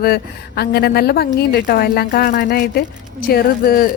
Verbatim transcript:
അങ്ങനെ നല്ല ഭംഗിയുണ്ട് കേട്ടോ എല്ലാം കാണാനായിട്ട്. ചെറുത്